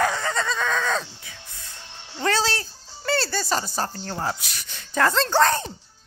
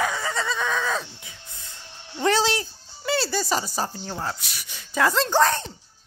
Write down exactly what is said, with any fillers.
Really? Maybe this ought to soften you up. Dazzling Gleam!